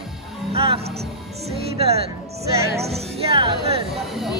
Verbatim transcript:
acht, sieben, sechs, Jahren.